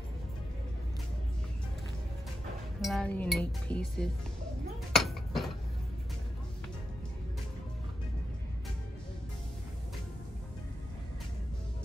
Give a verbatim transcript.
A lot of unique pieces.